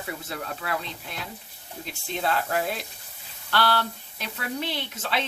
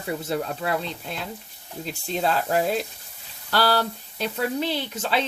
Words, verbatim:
if it was a, a brownie pan. You could see that, right? Um, and for me, because I